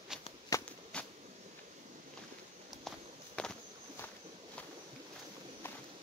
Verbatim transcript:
(no speech)